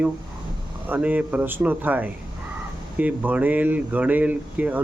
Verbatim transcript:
અને પ્રશ્ન થાય કે ભણેલ ગણેલ કે